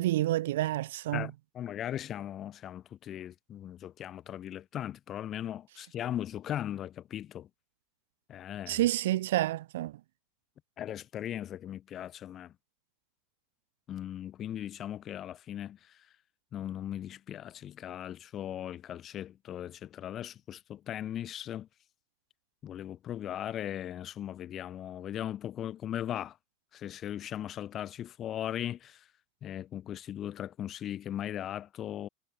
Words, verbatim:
Vivo, è Eh, diverso. ma magari siamo, siamo tutti, mh, giochiamo tra dilettanti, però almeno stiamo giocando, hai capito? Eh, Sì, sì, certo. è l'esperienza che mi piace a me. Mm, quindi diciamo che alla fine non, non mi dispiace il calcio, il calcetto, eccetera. Adesso questo tennis volevo provare, insomma, vediamo, vediamo un po' co- come va, se, se riusciamo a saltarci fuori eh, con questi due o tre consigli che mi hai dato.